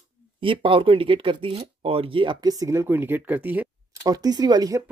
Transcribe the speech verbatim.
ये पावर को इंडिकेट करती है और ये आपके सिग्नल को इंडिकेट करती है। और तीसरी वाली है